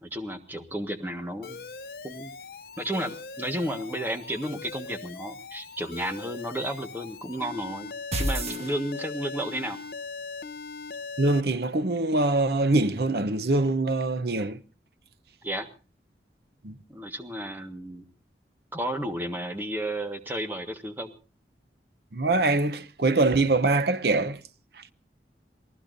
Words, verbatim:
nói chung là kiểu công việc nào nó cũng nói chung là nói chung là bây giờ em kiếm được một cái công việc mà nó kiểu nhàn hơn, nó đỡ áp lực hơn cũng ngon rồi. Nhưng mà lương các lương lậu thế nào? Lương thì nó cũng ờ, nhỉnh hơn ở Bình Dương ờ, nhiều. Yeah. Nói chung là có đủ để mà đi ờ, chơi bời các thứ không? Đó, anh cuối tuần đi vào bar các kiểu.